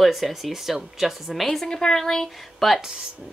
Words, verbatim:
Sassy is still just as amazing apparently, but